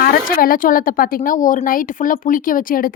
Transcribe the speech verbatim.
அரைச்ச வெள்ளச்சோளத்தை பார்த்தீங்கன்னா ஒரு நைட் ஃபுல்லாக புளிக்க வச்சு எடுத்து